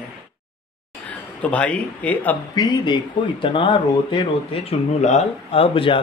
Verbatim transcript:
तो भाई ये अब भी देखो इतना रोते रोते चुन्नू लाल अब जा